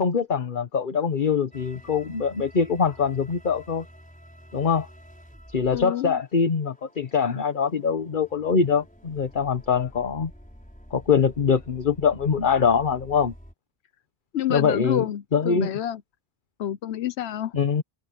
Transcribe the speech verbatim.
không biết rằng là cậu đã có người yêu rồi thì cô bé kia cũng hoàn toàn giống như cậu thôi, đúng không? Chỉ là chót dạ tin mà có tình cảm với ai đó thì đâu đâu có lỗi gì đâu, người ta hoàn toàn có có quyền được được rung động với một ai đó mà, đúng không? Nhưng Do mà tớ vậy thường tớ tớ nghĩ thấy là ừ, cậu nghĩ sao? ừ,